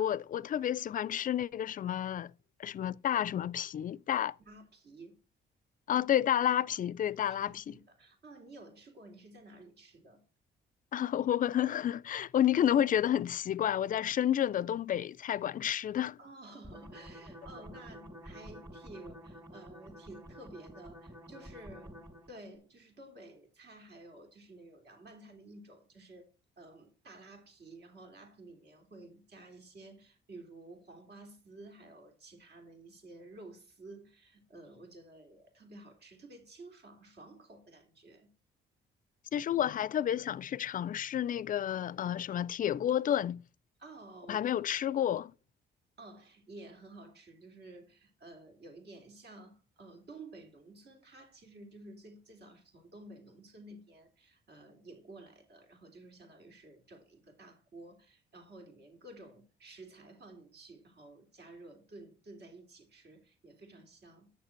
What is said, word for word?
我我特别喜欢吃那个什么什么大什么皮大拉皮。哦，对，大拉皮，对，大拉皮。啊，你有吃过？你是在哪里吃的？啊，我我你可能会觉得很奇怪，我在深圳的东北菜馆吃的。哦，哦，那还挺呃挺特别的，就是对，就是东北菜，还有就是那种凉拌菜的一种，就是嗯大拉皮，然后拉皮里面会加一些，比如黄瓜丝，还有其他的一些肉丝，呃，我觉得也特别好吃，特别清爽爽口的感觉。其实我还特别想去尝试那个呃什么铁锅炖，我还哦，没有吃过。嗯，也很好吃，就是呃，有一点像呃东北农村，它其实就是最最早是从东北农村那边呃引过来的，然后就是相当于是整一个大锅，然后里面各种食材放进去，然后加热炖炖在一起吃，也非常香。